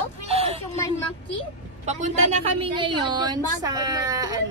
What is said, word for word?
Papunta na kami ngayon sa